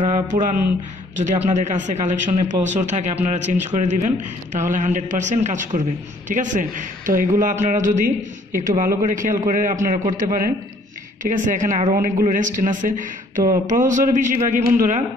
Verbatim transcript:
পুরান যদি আপনাদের কাছে কালেকশনে প্রসেসর থাকে আপনারা চেঞ্জ করে দিবেন, তাহলে হান্ড্রেড পারসেন্ট কাজ করবে। ঠিক আছে, তো এগুলো আপনারা যদি একটু ভালো করে খেয়াল করে আপনারা করতে পারেন। ঠিক আছে, এখানে আরও অনেকগুলো রেস্টেন আছে। তো প্রসেসর বেশিরভাগই বন্ধুরা